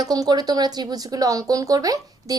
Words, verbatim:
এরকম করে তোমরা ত্রিভুজগুলো অঙ্কন করবে।